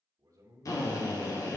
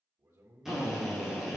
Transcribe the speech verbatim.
was a movie